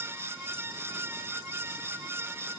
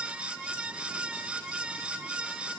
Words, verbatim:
(no speech)